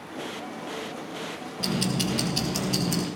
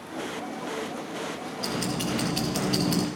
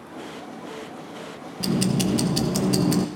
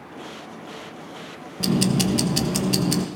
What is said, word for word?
(no speech)